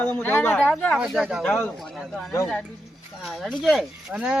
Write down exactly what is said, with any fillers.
અને